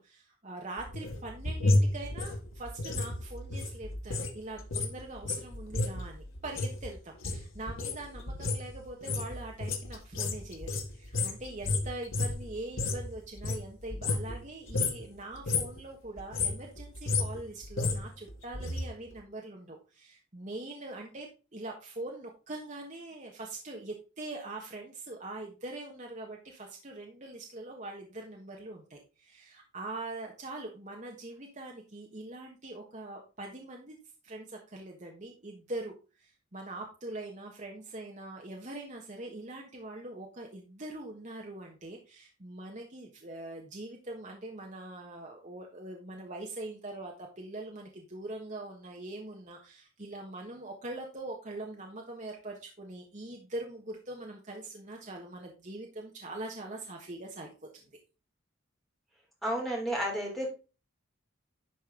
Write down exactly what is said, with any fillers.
ఆహ్, రాత్రి పన్నెండింటికైనా ఫస్ట్ నాకు ఫోన్ చేసి లేపుతారు. ఇలా తొందరగా అవసరం ఉందిరా అని. పరిగెత్తెళ్తాం. నా మీద ఆ నమ్మకం లేకపోతే వాళ్ళు ఆ టైంకి నాకు ఫోనే చెయ్యరు. అంటే ఎంత ఇబ్బంది ఏ ఇబ్బందొచ్చినా ఎంత ఇబ్ అలాగే ఈ నా ఫోన్‌లో కూడా ఎమర్జెన్సీ కాల్ లిస్ట్‌లో నా చుట్టాలవి అవి నంబర్‌లుండవు. మెయిన్ అంటే ఇలా ఫోన్ నొక్కంగానే ఫస్ట్ ఎత్తే ఆ ఫ్రెండ్స్ ఆ ఇద్దరే ఉన్నారు గాబట్టి ఫస్ట్ రెండు లిస్ట్‌లలో వాళ్ళిద్దరి నంబర్‌లు ఉంటాయి. ఆహ్, చాలు మన జీవితానికి ఇలాంటి ఒక పది మంది ఫ్రెండ్స్ అక్కర్లేదండి. ఇద్దరు మన ఆప్తులైనా, ఫ్రెండ్స్ అయినా, ఎవరైనా సరే ఇలాంటి వాళ్ళు ఒక ఇద్దరు ఉన్నారు అంటే మనకి ఆహ్, జీవితం అంటే మన ఓ మన వయసయిన తర్వాత పిల్లలు మనకి దూరంగా ఉన్నా, ఏమున్నా ఇలా మనం ఒకళ్ళతో ఒకళ్ళం నమ్మకం ఏర్పరచుకొని ఈ ఇద్దరు ముగ్గురితో మనం కలిసున్నా చాలు మన జీవితం చాలా చాలా సాఫీగా సాగిపోతుంది. అవునండి. అదైతే